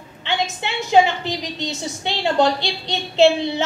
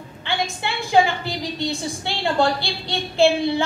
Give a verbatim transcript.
An extension activity is sustainable if it can